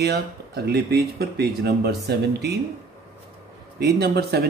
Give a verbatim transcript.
आप अगले पेज पर page number seventeen page number seven